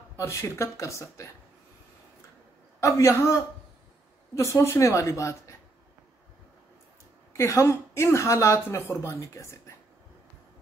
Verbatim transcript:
और शिरकत कर सकते हैं। अब यहाँ जो सोचने वाली बात है कि हम इन हालात में कुर्बानी कैसे दें।